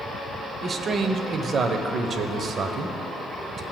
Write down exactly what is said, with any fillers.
A strange, exotic creature, this Saki.